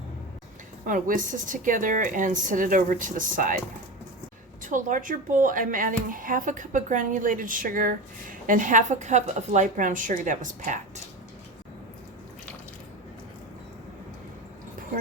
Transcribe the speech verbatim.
I'm going to whisk this together and set it over to the side. To a larger bowl, I'm adding half a cup of granulated sugar and half a cup of light brown sugar that was packed.